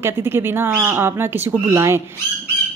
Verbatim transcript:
कहती थी कि बिना आप ना किसी को बुलाएं,